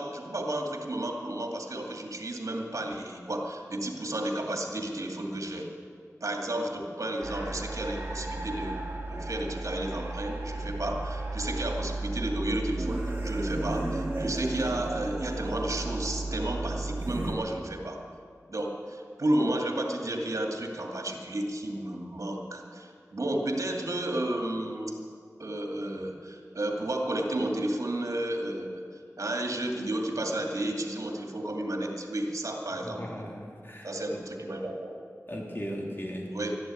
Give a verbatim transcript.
Je ne peux pas avoir un truc qui me manque pour le moment parce que en fait, je n'utilise même pas les, quoi, les dix pour cent des capacités du téléphone que j'ai. Par exemple, je te prends un exemple, je sais qu'il y a des possibilités de, de faire des trucs avec les empreintes, je ne fais pas. Je sais qu'il y a la possibilité de loguer le téléphone, je ne le fais pas. Je sais qu'il y, euh, y a tellement de choses, tellement basiques, même que moi je ne le fais pas. Donc, pour le moment, je ne vais pas te dire qu'il y a un truc en particulier qui me manque. Bon, peut-être euh, euh, euh, pouvoir connecter mon téléphone euh, à un jeu vidéo qui passe à la télé, utiliser mon téléphone comme une manette. Oui, ça par exemple. Ça, c'est un truc qui m'aide. Ok, ok. Oui.